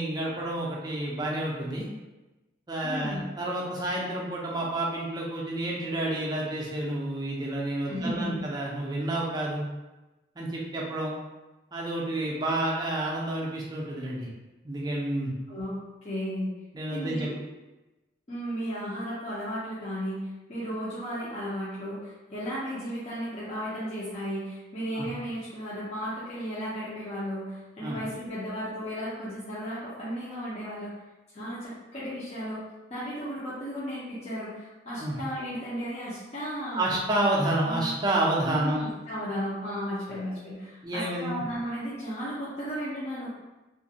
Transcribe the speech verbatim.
గడపడం ఒకటి బానే ఉంటుంది. ఆహ్, హ్మ్. తర్వాత సాయంత్రం పూట మా పాప ఇంట్లో కూర్చొని, "ఏంటి డాడీ ఇలా చేసావు నువ్వు? ఇది ఇలా నేను వద్దన్నాను కదా! నువ్వు విన్నావు కాదు" అని చెప్పి చెప్పడం. అదొకటి బాగా ఆనందం అనిపిస్తూ ఉంటుందిలెండి. ఎందుకన్ ఓకే. నేను ఇది వద్దని చెప్ హ్మ్. మీ ఆహారపు అలవాట్లు కానీ, మీ రోజువారీ అలవాట్లు ఎలా మీ జీవితాన్ని ప్రభావితం చేశాయి? ఆ! మీరేమేమి నేర్చుకున్నారు? పార్క్‌కెళ్ళి ఎలా గడిపేవాళ్ళు? అంటే ఆ! వయసులో పెద్దవారితో ఎలా కొంచెం సరదాగా ఫన్నీగా ఉండేవాళ్ళు? చాలా చక్కటి విషయాలు. నాకైతే ఒకటి కొత్తది కూడా నేర్పించారు. అష్ట ఆ! ఏంటిదండి అది? అష్ట అష్టావధానం. హ్మ్. ఆ! అష్టావధానం. అష్టావధానం. ఆ! మర్చిపోయాను. మర్చిపోయాను. ఎనిమిది అష్టావధానం అనేది చాలా కొత్తగా వింటున్నాను.